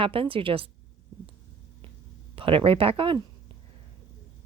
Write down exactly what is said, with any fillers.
happens, you just put it right back on.